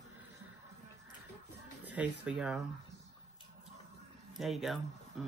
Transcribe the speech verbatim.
Taste for y'all. There you go. Mm.